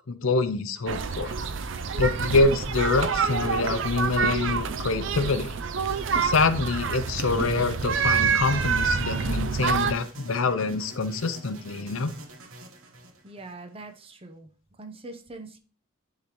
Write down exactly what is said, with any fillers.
employees hopeful. It gives direction without limiting creativity. Sadly, it's so rare to find companies that maintain that balance consistently, you know? Yeah, that's true. Consistency